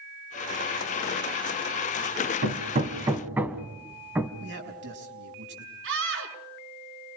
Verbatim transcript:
We have a destiny which the